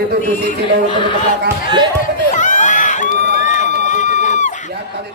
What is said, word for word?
Itu Susi Cilew untuk ke belakang. Lihat kali